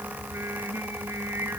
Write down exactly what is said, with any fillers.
(no speech)